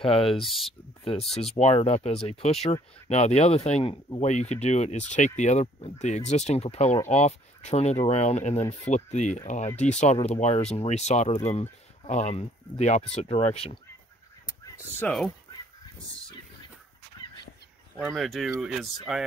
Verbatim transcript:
because this is wired up as a pusher. Now, the other thing, way you could do it is take the other, the existing propeller off, turn it around, and then flip the, uh, desolder the wires and resolder them um, the opposite direction. So, let's see. What I'm going to do is I